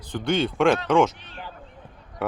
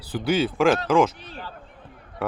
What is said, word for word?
Сюди, вперед, хорош.